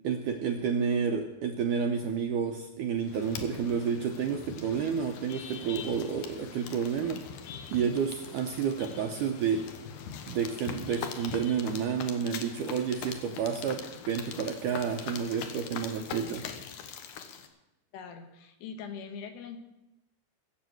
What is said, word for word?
el, te- el tener, el tener a mis amigos en el internet, por ejemplo, les he dicho, tengo este problema o tengo este pro- o, o aquel problema, y ellos han sido capaces de, de, exten- de extenderme una mano, me han dicho, oye, si esto pasa, vente para acá, hacemos esto, hacemos aquello. Claro. Y también mira que la